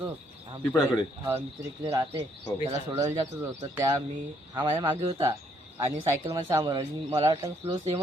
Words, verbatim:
पिपळाकडे हा मित्र इकडे राहते, त्याला सोडायला जातच होतं. त्या मी हा माझ्या मागे होता आणि सायकल मध्ये समोर मला वाटतं फ्लो सेम